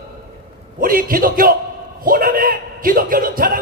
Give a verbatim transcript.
우리 기독교, 호남의 기독교는 자랑